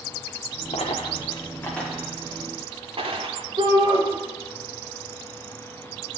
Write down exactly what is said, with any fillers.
(no speech)